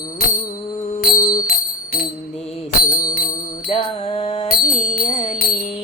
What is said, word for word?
ಉನ್ನಿಸುವುದಾದಿಯಲಿ